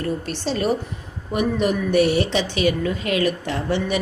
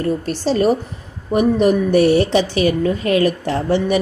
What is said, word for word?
ನಿರೂಪಿಸಲು ಒಂದೊಂದೇ ಕಥೆಯನ್ನು ಹೇಳುತ್ತಾ ಬಂದನು.